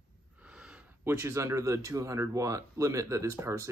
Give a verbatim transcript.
which is under the two hundred watt limit that this power